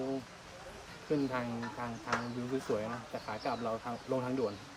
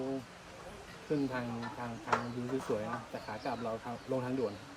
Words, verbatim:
ขึ้นทางทางทางวิวสวยๆนะแต่ขากลับเราทางลงทางด่วน